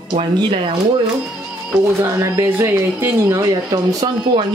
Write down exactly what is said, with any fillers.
wangila yango oyo okozala na besoin ya eteni na yo ya Thomson po